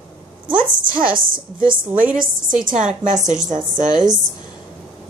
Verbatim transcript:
let's test this latest satanic message that says,